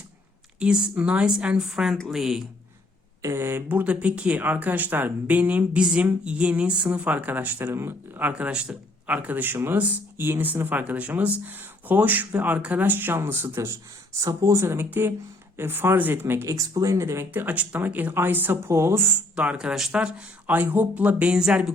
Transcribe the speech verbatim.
is nice and friendly. Ee, burada peki arkadaşlar benim, bizim yeni sınıf arkadaşlarım, arkadaşlar, arkadaşımız, yeni sınıf arkadaşımız hoş ve arkadaş canlısıdır. Suppose ne demekti? E, farz etmek. Explain ne demekti? Açıklamak. I suppose da arkadaşlar I hope'la benzer bir